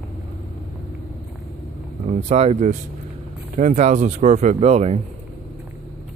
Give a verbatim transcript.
inside this ten thousand square foot building.